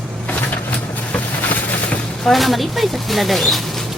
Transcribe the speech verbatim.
Para na malipay sa sila dahil.